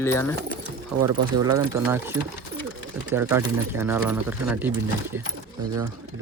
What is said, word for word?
લઈએ ને સવારે પાસે એવું લાગે ને તો નાખશું. અત્યારે કાઢી નાખીએ અને આલવાના કરશે ને ટીબી નાખીએ.